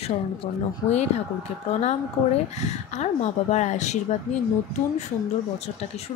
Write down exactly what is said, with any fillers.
শরণাপন্ন হয়ে ঠাকুরকে প্রণাম করে আর মা বাবার আশীর্বাদ নিয়ে নতুন সুন্দর বছরটাকে শুরু